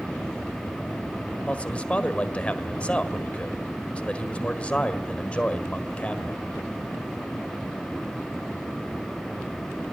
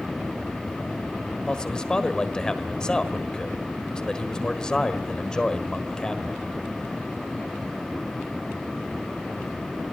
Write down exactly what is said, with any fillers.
Also, his father liked to have him himself when he could, so that he was more desired than enjoyed among the cabinet.